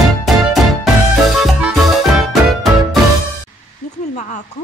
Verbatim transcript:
نكمل معاكم